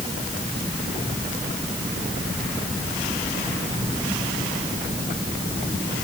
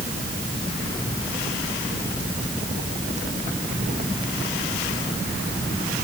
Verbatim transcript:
(no speech)